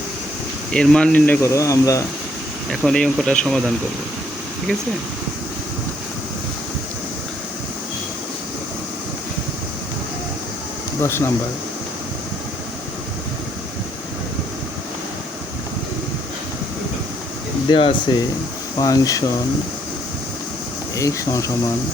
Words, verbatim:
এর মান নির্ণয় করো। আমরা এখন এই অঙ্কটা সমাধান করব, ঠিক আছে? দশ নাম্বার দেওয়া আছে ফাংশন x সমান